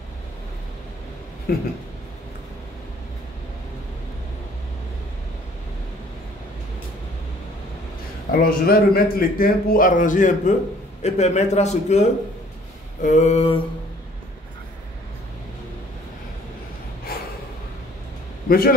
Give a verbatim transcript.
Alors je vais remettre les teints pour arranger un peu et permettre à ce que euh, Monsieur